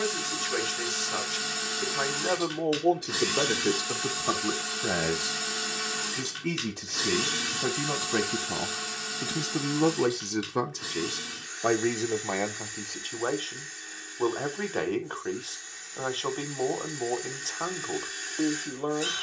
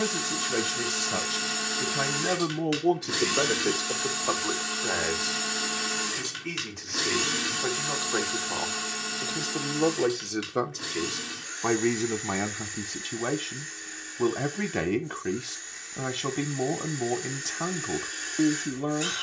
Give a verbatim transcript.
The present situation is such that I never more wanted the benefit of the public prayers. It is easy to see, if I do not break it off, that Mister Lovelace's advantages, by reason of my unhappy situation, will every day increase, and I shall be more and more entangled. If you like.